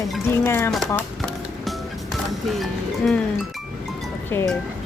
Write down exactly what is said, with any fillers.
ดีงามอ่ะป๊อปบางทีอืมโอเค